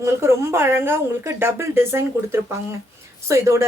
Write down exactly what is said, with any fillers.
உங்களுக்கு ரொம்ப அழகா உங்களுக்கு டபுள் டிசைன் கொடுத்துருப்பாங்க. ஸோ இதோட